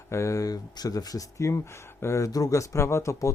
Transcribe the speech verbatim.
przede wszystkim. Druga sprawa to po